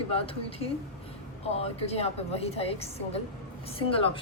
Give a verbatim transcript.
बात हुई थी और क्योंकि यहाँ पे वही था एक सिंगल सिंगल ऑप्शन